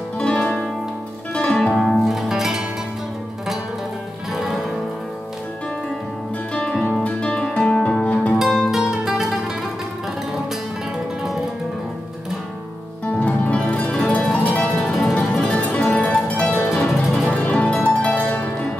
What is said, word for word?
(no speech)